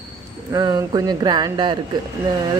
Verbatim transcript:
கொஞ்சம் கிராண்டாக இருக்குது.